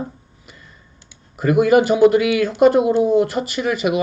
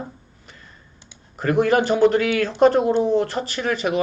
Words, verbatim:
그리고 이런 정보들이 효과적으로 처치를 제거